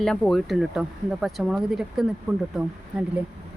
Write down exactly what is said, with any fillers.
എല്ലാം പോയിട്ടുണ്ട് കേട്ടോ. എന്താ പച്ചമുളക് ഇതിലൊക്കെ നിൽപ്പുണ്ട് കേട്ടോ, കണ്ടില്ലേ.